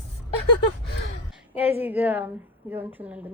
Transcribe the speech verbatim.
ಈಗ ಇದು ಒಂಚೂರು ನಂದು